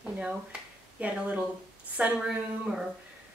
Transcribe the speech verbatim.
you know, he had a little sunroom or